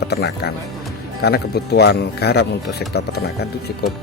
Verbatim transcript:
peternakan, karena kebutuhan garam untuk sektor peternakan itu cukup